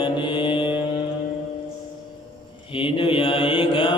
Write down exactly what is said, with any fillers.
Hinu ya